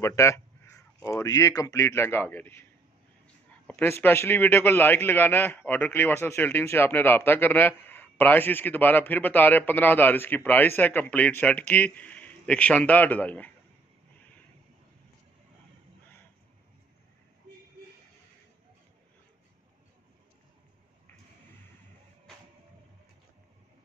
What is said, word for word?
बट्टा है और ये कंप्लीट लहंगा आ गया जी। अपने स्पेशली वीडियो को लाइक लगाना है, ऑर्डर के लिए व्हाट्सएप सेल टीम से आपने रब्ता करना है। प्राइस इसकी दोबारा फिर बता रहे हैं, पंद्रह हज़ार इसकी प्राइस है कंप्लीट सेट की। एक शानदार डिजाइन है,